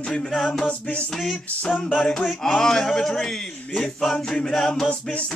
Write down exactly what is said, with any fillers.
dreaming I must be asleep. Somebody wake me up. I have a dream. If I'm dreaming I must be asleep.